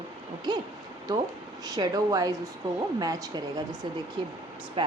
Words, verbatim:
Okay, तो shadow wise उसको वो मैच करेगा। जैसे देखिए